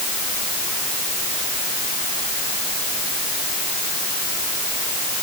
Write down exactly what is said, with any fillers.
(no speech)